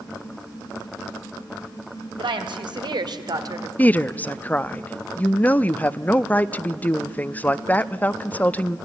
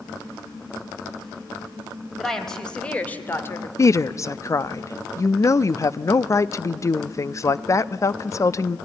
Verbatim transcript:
But I am too severe, she thought to herself. Peters, I cried, you know you have no right to be doing things like that without consulting